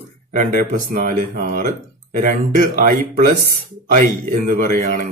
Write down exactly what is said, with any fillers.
രണ്ട് പ്ലസ് നാല് ആറ്. രണ്ട് ഐ പ്ലസ് ഐ എന്ന് പറയുകയാണെങ്കിൽ